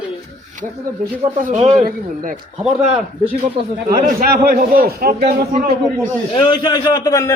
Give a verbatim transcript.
দেখো তো বেশি করতেছ নাকি বল দেখ খবরদার বেশি করতেছ আরে যা হয় হবো সব আমরা চিন্তা করতেছি এই ওইসা ওইসা অত